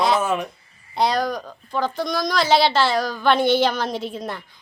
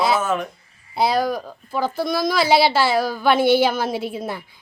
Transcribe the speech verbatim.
പുറത്തുനിന്നൊന്നും അല്ല കേട്ടാ പണി ചെയ്യാൻ വന്നിരിക്കുന്ന.